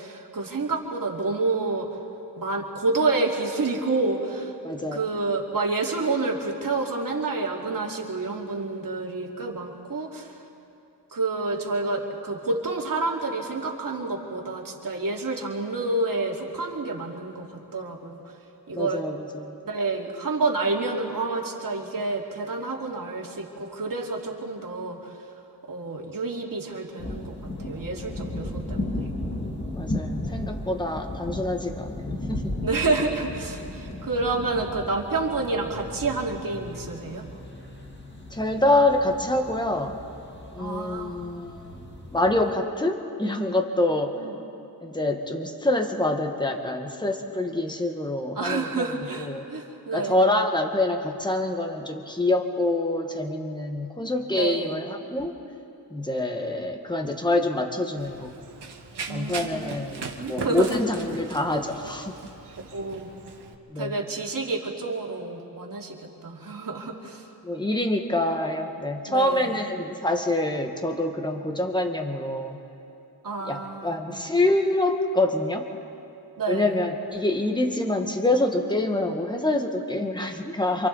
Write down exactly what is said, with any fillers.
그 생각보다 너무 만, 고도의 기술이고 그 막 예술본을 불태워서 맨날 야근하시고 이런 분들이 꽤 많고 그 저희가 그 보통 사람들이 생각하는 것보다 진짜 예술 장르에 속하는 게 맞는 것 같더라고요. 이걸 맞아요, 맞아요. 네, 한번 알면은 아 진짜 이게 대단하구나 알 수 있고 그래서 조금 더 어, 유입이 잘 되는 것 같아요. 예술적 요소 때문에. 맞아요. 생각보다 단순하지가 않아요. 네. 그러면은 그 남편분이랑 같이 하는 게임 있으세요? 젤다를 같이 하고요. 아, 음, 마리오 카트? 이런 것도 이제 좀 스트레스 받을 때 약간 스트레스 풀기 식으로 하는 편이고. 그러니까 네. 저랑 남편이랑 같이 하는 거는 좀 귀엽고 재밌는 콘솔 게임을 네. 하고, 이제 그건 이제 저에 좀 맞춰주는 거고. 남편은 뭐 모든 장르를 다 하죠. 네. 되게 지식이 그쪽으로 많으시겠다. 뭐 일이니까요. 네. 처음에는 사실 저도 그런 고정관념으로 아, 약간 싫었거든요. 네. 왜냐면 이게 일이지만 집에서도 게임을 하고 회사에서도 게임을 하니까